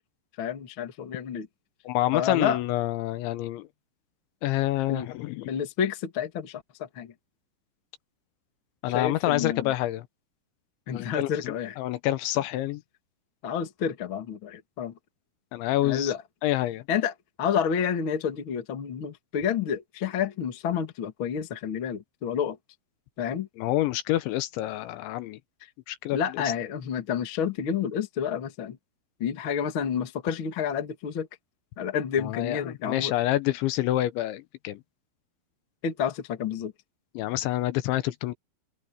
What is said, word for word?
فاهم، مش عارف هو بيعمل إيه. هُم عامةً فلأ. يعني ال آآ الspecs بتاعتها مش أحسن حاجة. أنا عامةً شايف عايز أركب أي ال حاجة، لو أنت عايز هنتكلم في تركب أي حاجة. لو هنتكلم في الصح يعني. عاوز تركب عامةً أيوه فاهمك. أنا عاوز أي حاجة. يعني أنت عاوز عربية يعني إن هي توديك طب بجد في حاجات في المستعمل بتبقى كويسة خلّي بالك، بتبقى لُقط فاهم؟ ما هو المشكلة في القسط يا عمي، المشكلة في لأ القسط. ما أنت مش شرط تجيبها بالقسط بقى مثلًا، تجيب حاجة مثلًا ما تفكّرش تجيب حاجة على قد فلوسك، على قد آه ي إمكانياتك يا ماشي عمور. على قد فلوسي اللي هو هيبقى بكام؟ أنت عاوز تدفع كام بالضبط؟ يعني مثلًا أنا اديت معايا تلتمية